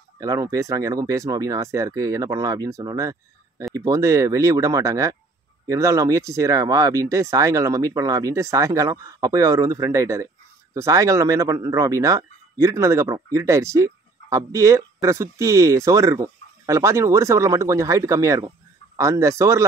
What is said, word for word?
எல்லோரும் பேசுகிறாங்க, எனக்கும் பேசணும் அப்படின்னு ஆசையாக இருக்குது, என்ன பண்ணலாம் அப்படின்னு சொன்னோன்னே இப்போ வந்து வெளியே விட மாட்டாங்க, இருந்தாலும் நான் முயற்சி செய்கிறேன் வா அப்படின்ட்டு சாயங்காலம் நம்ம மீட் பண்ணலாம் அப்படின்ட்டு சாயங்காலம் அப்போயே அவர் வந்து ஃப்ரெண்ட் ஆகிட்டார். ஸோ சாயங்காலம் நம்ம என்ன பண்ணுறோம் அப்படின்னா இருட்டுனதுக்கப்புறம் இருட்டாயிடுச்சு, அப்படியே சுற்றி சுவர் இருக்கும். அதில் பார்த்தீங்கன்னா ஒரு சுவரில் மட்டும் கொஞ்சம் ஹைட் கம்மியாக இருக்கும். அந்த சுவரில்